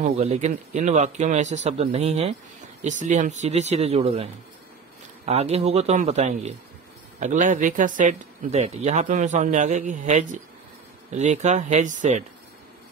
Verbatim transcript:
होगा, लेकिन इन वाक्यों में ऐसे शब्द नहीं हैं, इसलिए हम सीधे सीधे जोड़ रहे हैं। आगे होगा तो हम बताएंगे। अगला है रेखा सेड दैट। यहाँ पे हमें समझ में आ गया कि हैज रेखा हैज सेड